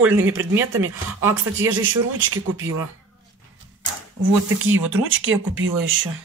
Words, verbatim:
прикольными предметами. А, кстати, я же еще ручки купила. Вот такие вот ручки я купила еще.